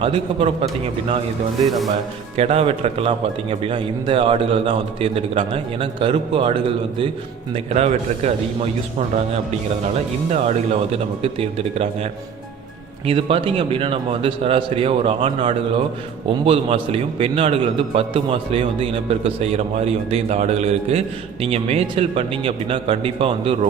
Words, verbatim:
அதுக்கப்புறம் பார்த்திங்க அப்படின்னா இது வந்து நம்ம கெடா வெட்டுறக்கெல்லாம் பார்த்திங்க அப்படின்னா இந்த ஆடுகள் தான் வந்து தேர்ந்தெடுக்கிறாங்க. ஏன்னா கருப்பு ஆடுகள் வந்து இந்த கெடா வெட்டுறக்கு அதிகமாக யூஸ் பண்ணுறாங்க அப்படிங்கிறதுனால இந்த ஆடுகளை வந்து நமக்கு தேர்ந்தெடுக்கிறாங்க. இது பார்த்திங்க அப்படின்னா நம்ம வந்து சராசரியாக ஒரு ஆண் ஆடுகளோ ஒம்பது மாதத்துலேயும் பெண் ஆடுகள் வந்து பத்து மாதத்துலேயும் வந்து இனப்பெருக்கம் செய்கிற மாதிரி வந்து இந்த ஆடுகள் இருக்குது. நீங்கள் மேய்ச்சல் பண்ணிங்க அப்படின்னா கண்டிப்பாக வந்து